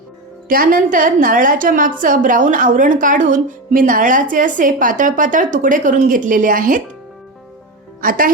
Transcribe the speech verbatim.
त्यानंतर नारळाच्या मागचं ब्राऊन आवरण काढून मी नारळाचे असे पातळ पातळ तुकडे करून घेतलेले आहेत. आता